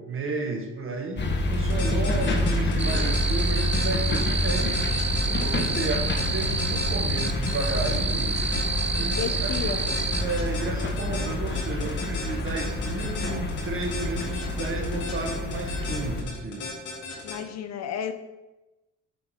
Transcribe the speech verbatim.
mês, por aí, pessoas novas, parecidas, ter a no começo, devagarinho. E essa conta, ou seja, eu fiz dez mil e três mil, dez voltaram mais quinze. Imagina, é